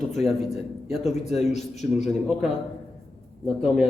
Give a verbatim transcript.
to, co ja widzę. Ja to widzę już z przymrużeniem oka, natomiast